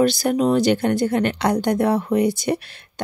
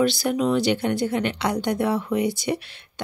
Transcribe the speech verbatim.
পোর্শনও যেখানে যেখানে আলতা দেওয়া হয়েছে